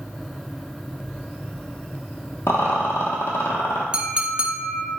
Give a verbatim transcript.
(no speech)